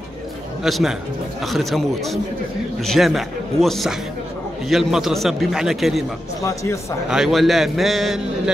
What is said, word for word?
اسمع اخرتها موت. الجامع هو الصح، هي المدرسه بمعنى كلمه. الصلاه هي الصح. ايوا لا مال.